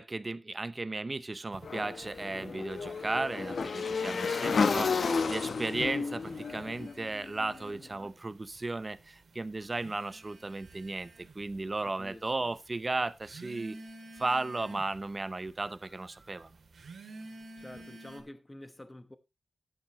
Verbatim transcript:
Che de anche ai miei amici insomma piace, ehm, videogiocare, dato che giochiamo insieme, di esperienza praticamente lato diciamo produzione, game design non hanno assolutamente niente, quindi loro m'han detto: "Oh figata, sì, fallo", ma non mi hanno aiutato perché non sapevano. Certo, diciamo che quindi è stato un po'